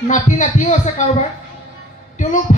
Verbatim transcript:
নাতি নাতিও আছে কাৰোবাৰ তেওঁলোক